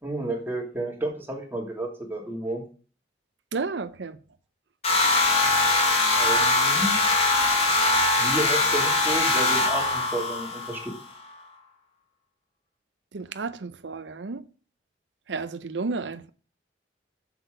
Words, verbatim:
Hm, okay, okay. Ich glaube, das habe ich mal gehört sogar irgendwo. Ah, okay. Ähm, wie heißt der Muskel, der den Atemvorgang unterstützt? Den Atemvorgang? Ja, also die Lunge einfach.